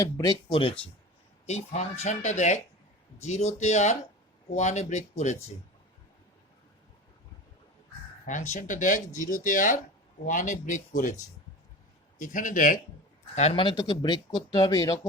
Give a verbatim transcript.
Break করেছে, এই ফাংশনটা দেখ জিরোতে আর ওয়ানে ব্রেক করেছে, ফাংশনটা দেখ জিরোতে আর ওয়ানে ব্রেক করেছে। এখানে দেখ তার মানে তোকে ব্রেক করতে হবে এরকম